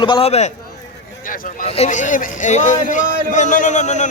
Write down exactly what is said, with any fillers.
ভালো হবে